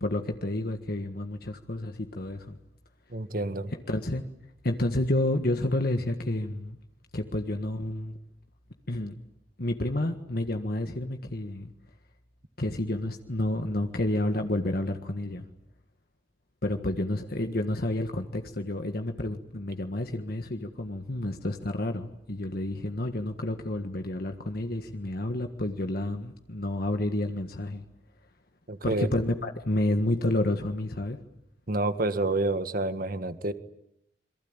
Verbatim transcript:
por lo que te digo de que vivimos muchas cosas y todo eso. Entiendo. Entonces, entonces yo, yo solo le decía que, que pues yo no... Mi prima me llamó a decirme que, que si yo no, es- no, no quería hablar- volver a hablar con ella, pero pues yo no, sé- yo no sabía el contexto. Yo, ella me, pregun- me llamó a decirme eso y yo como, "Mm, esto está raro". Y yo le dije, no, yo no creo que volvería a hablar con ella y si me habla, pues yo la no abriría el mensaje, Ok. porque pues me, pare- me es muy doloroso a mí, ¿sabes? No, pues obvio, o sea, imagínate.